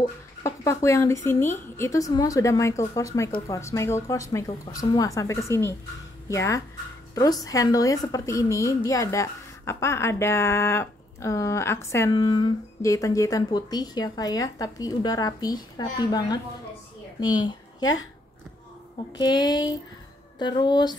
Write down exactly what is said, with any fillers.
paku-paku yang di sini itu semua sudah Michael Kors, Michael Kors, Michael Kors, Michael Kors semua sampai ke sini ya. Terus handle-nya seperti ini, dia ada apa? Ada uh, aksen jahitan-jahitan putih ya kayak, tapi udah rapi, rapi banget nih ya. Oke, okay. Terus